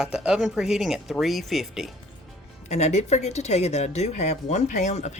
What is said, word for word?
Got the oven preheating at three fifty. And I did forget to tell you that I do have one pound of